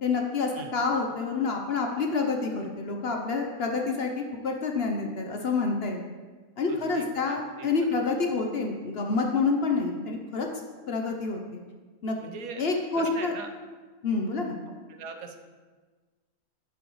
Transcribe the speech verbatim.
ते नक्की असं हं. का होतंय? म्हणून आपण आपली प्रगती करतोय. लोकं आपल्या प्रगतीसाठी फुकटचं ज्ञान देतायत असं म्हणता येईल. आणि खरंच अगदी, त्या अगदी ह्यानी बरोबर. प्रगती होते. गंमत म्हणून पण नाही. त्यानी खरंच प्रगती होते. नक्क म्हणजे एक कसं गोष्ट आहे ना हं, बोला ना. आपल्याला कसं